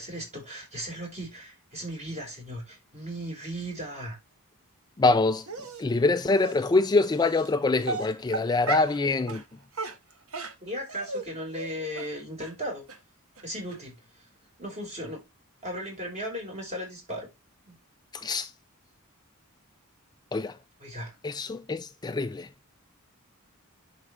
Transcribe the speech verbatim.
hacer esto y hacerlo aquí. Es mi vida, Señor. Mi vida. Vamos, líbrese de prejuicios y vaya a otro colegio cualquiera. Le hará bien. ¿Ni acaso que no le he intentado? Es inútil. No funcionó. Abro el impermeable y no me sale el disparo. Oiga. Oiga. Eso es terrible.